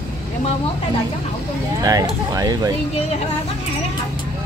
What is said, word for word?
Đây, mốt tới đời cháu hậu con. Đây, mời quý vị.